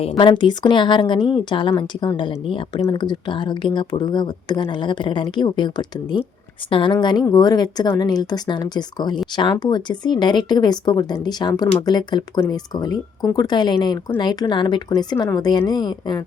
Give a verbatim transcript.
మనం తీసుకునే ఆహారం కానీ చాలా మంచిగా ఉండాలండి. అప్పుడే మనకు జుట్టు ఆరోగ్యంగా పొడుగుగా ఒత్తుగా నల్లగా పెరగడానికి ఉపయోగపడుతుంది. స్నానం కానీ గోరువెచ్చగా ఉన్న నీళ్ళతో స్నానం చేసుకోవాలి. షాంపూ వచ్చేసి డైరెక్ట్ గా వేసుకోకూడదండి. షాంపూని మగ్గులోకి కలుపుకొని వేసుకోవాలి. కుంకుడుకాయలు అయినా అనుకో నైట్ లో నానబెట్టుకునేసి మనం ఉదయాన్నే